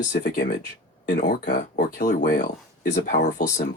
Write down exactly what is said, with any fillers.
Specific image. An orca, or killer whale, is a powerful symbol.